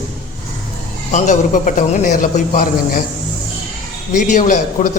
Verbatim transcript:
வாங்க, விருப்பப்பட்டவங்க நேரில் போய் பாருங்கங்க. வீடியோவில் கொடுத்து